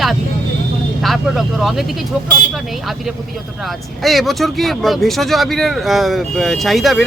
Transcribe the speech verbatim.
আবির, তারপর রক্ত রঙের দিকে ঝোঁকটা অতটা নেই, আবিরের প্রতি যতটা আছে। এই এবছর কি ভেষজ আবিরের চাহিদা